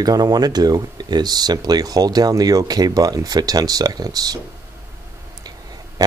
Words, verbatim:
What you're going to want to do is simply hold down the OK button for ten seconds.